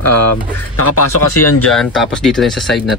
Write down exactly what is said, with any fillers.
Um, nakapasok kasi yan dyan, tapos dito din sa side na